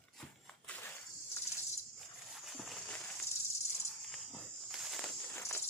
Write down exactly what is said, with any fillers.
(no speech)